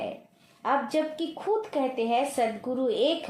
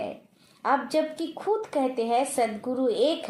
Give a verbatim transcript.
है। अब जबकि खुद कहते हैं सदगुरु एक